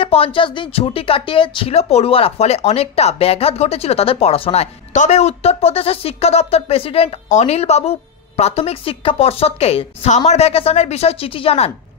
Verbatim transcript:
পঞ্চাশ দিন ছুটি কাটিয়েছিল পড়ুয়ারা, ফলে অনেকটা ব্যাঘাত ঘটেছিল তাদের পড়াশোনায়। তবে উত্তরপ্রদেশের শিক্ষা দপ্তর প্রেসিডেন্ট অনিল বাবু প্রাথমিক শিক্ষা পর্ষদকে সামার ভ্যাকেশনের বিষয়ে চিঠি জানান।